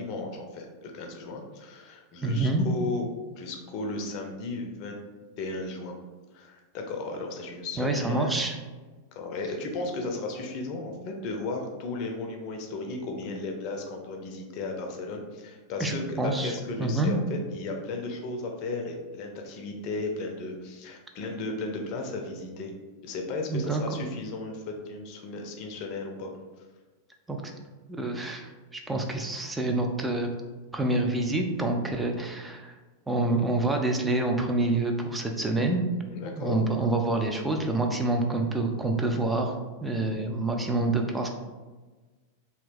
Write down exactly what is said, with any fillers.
dimanche, en fait, le quinze juin, Mmh. jusqu'au jusqu'au le samedi vingt et un juin. D'accord, alors c'est une Oui, ça semaine. marche. D'accord. Et tu penses que ça sera suffisant, en fait, de voir tous les monuments historiques ou bien les places qu'on doit visiter à Barcelone? Parce Je que, d'après ce pense. que je sais, en Mmh. fait, il y a plein de choses à faire et plein d'activités, plein de, plein de, plein de places à visiter. Je sais pas, est-ce que ça sera D'accord. suffisant une fois une semaine, une semaine ou pas? Donc, euh, je pense que c'est notre euh, première visite. Donc, euh, on, on va déceler en premier lieu pour cette semaine. On, D'accord. va- on va voir les choses, le maximum qu'on peut, qu'on peut voir, euh, maximum de places